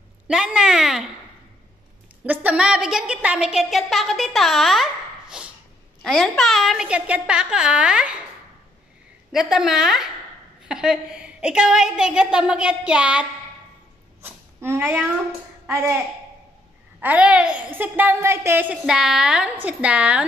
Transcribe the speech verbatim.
Nana! Gusto mo? Bigyan kita. May KitKat pa ako dito, oh. Ayan pa, may KitKat pa ako, oh. Gusto mo? Ikaw ay hindi. Gusto mo KitKat? Ngayon, are, are, sit down, right, sit down, sit down.